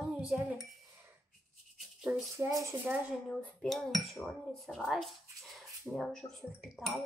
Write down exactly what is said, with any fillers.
Они взяли. То есть я еще даже не успела ничего нарисовать. Я уже все впитала.